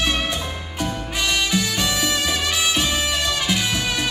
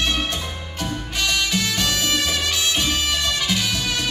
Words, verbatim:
(no speech)